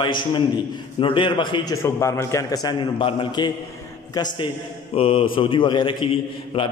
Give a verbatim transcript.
خواهشمن دي نو ډېر به ښه چې څوک بارملکیان کسان وي نو بارملکې کس دی سعودي وغیره کې وي